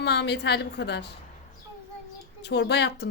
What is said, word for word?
Tamam, yeterli bu kadar. Çorba yaptım.